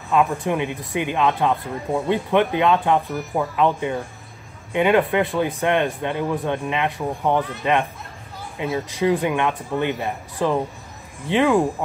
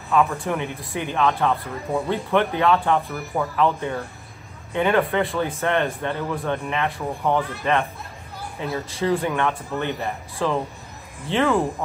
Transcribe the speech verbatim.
opportunity to see the autopsy report. We put the autopsy report out there, and it officially says that it was a natural cause of death, and you're choosing not to believe that. So you